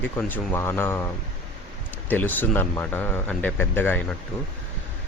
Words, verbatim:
కొంచెం వాన తెలుస్తుంది అనమాట, అంటే పెద్దగా అయినట్టు.